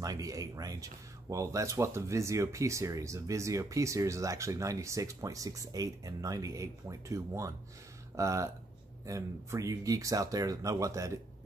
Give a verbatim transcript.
ninety-eight range. Well, that's what the Vizio P series. The Vizio P series is actually ninety-six point six eight and ninety-eight point two one. Uh, and for you geeks out there that know what that